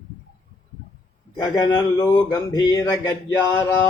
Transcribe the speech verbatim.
గగనంలో గంభీర గద్యారా